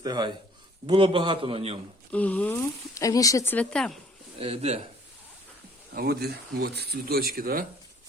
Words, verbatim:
Стигай. Було багато на ньому. Угу. А він ще цвете. Е, де? А от, от цвіточки, так? Да?